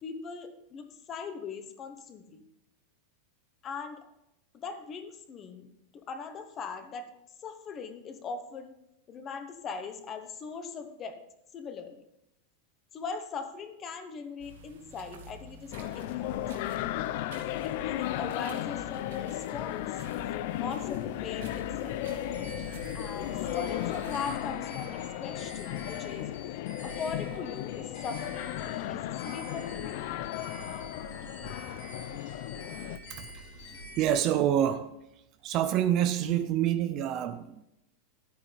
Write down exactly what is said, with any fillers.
People look sideways constantly. And that brings me to another fact that suffering is often romanticized as a source of depth, similarly. So while suffering can generate insight, I think it is not inherent truth. Deep meaning arises from the response, not from the pain itself. And stemming from that comes my next question, which is, according to you, is suffering necessary for meaning? Yeah, so uh, suffering necessary for meaning. Uh,